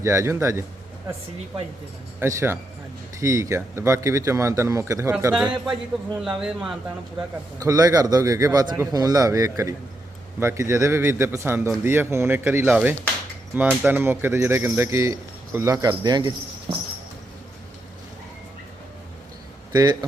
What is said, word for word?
ਜਾਇਜ਼ ਹੁੰਦਾ ਜੀ अस्सी ਵੀ ਭਾਜੀ ਦੇ ਦਾਂਗੇ। ਅੱਛਾ ਹਾਂਜੀ ਠੀਕ ਹੈ ਤੇ ਬਾਕੀ ਵਿੱਚੋਂ ਮਾਨਤਾਨ ਮੌਕੇ ਤੇ ਹੋਰ ਕਰ ਦਾਂਗੇ ਭਾਜੀ ਕੋ ਫੋਨ ਲਾਵੇ ਮਾਨਤਾਨ ਪੂਰਾ ਕਰ ਦਾਂਗੇ ਖੁੱਲਾ ਹੀ ਕਰ ਦੋਗੇ ਕਿ ਬਸ ਕੋ ਫੋਨ ਲਾਵੇ ਇੱਕ ਵਾਰੀ ਬਾਕੀ ਜਿਹਦੇ ਵੀ ਵੀਰ ਦੇ ਪਸੰਦ ਆਉਂਦੀ ਹੈ ਫੋਨ ਇੱਕ ਵਾਰੀ ਲਾਵੇ ਮਾਨਤਾਨ ਮੌਕੇ ਤੇ ਜਿਹੜੇ ਕਹਿੰਦੇ ਕਿ ਖੁੱਲਾ ਕਰ ਦਿਆਂਗੇ ਤੇ